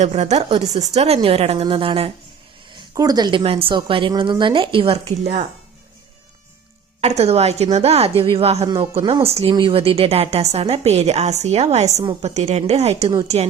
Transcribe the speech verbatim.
Brother, ഒരു sister എന്നിവരടങ്ങുന്നതാണ്. കൂടുതൽ ഡിമാൻഡ്സോ കാര്യങ്ങളൊന്നും തന്നെ ഇവർക്കില്ല. അടുത്തത് വായിക്കുന്നത് ആദ്യ വിവാഹം നോക്കുന്ന മുസ്ലിം യുവതിയുടെ ഡാറ്റാസ് ആണ്. പേര് ആസിയ, വയസ്സ് മുപ്പത്തിരണ്ട്, ഹൈറ്റ് നൂറ്റി